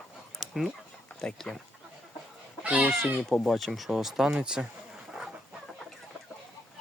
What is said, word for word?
Ну, таке. По осені побачимо, що останеться.